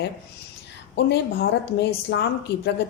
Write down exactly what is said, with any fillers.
उन्हें भारत में इस्लाम की प्रगति